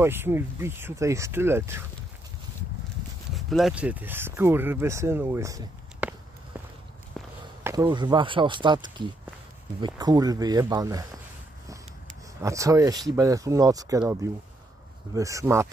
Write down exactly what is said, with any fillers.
Chciałaś mi wbić tutaj sztylet w plecy, ty skurwysynu łysy. To już wasze ostatki, wy kurwy jebane. A co jeśli będę tu nockę robił? Wy szmat.